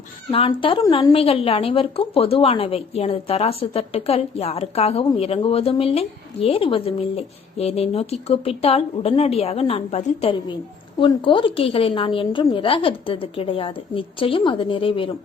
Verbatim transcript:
நான் தரும் நன்மைகள் அனைவருக்கும் பொதுவானவை. எனது தராசு தட்டுக்கள் யாருக்காகவும் இறங்குவதும் இல்லை, ஏறுவதும் இல்லை. என்னை நோக்கி கூப்பிட்டால் உடனடியாக நான் பதில் தருவேன். உன் கோரிக்கைகளை நான் என்றும் நிராகரித்தது கிடையாது. நிச்சயம் அது நிறைவேறும்.